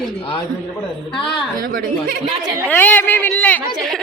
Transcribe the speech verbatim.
వినపడింది.